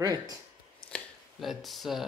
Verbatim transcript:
Great. Let's uh